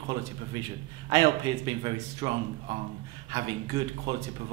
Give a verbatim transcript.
quality provision. A L P has been very strong on having good quality provision